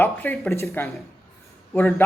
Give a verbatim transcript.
Doctorate படிச்சிருக்காங்க. ஒரு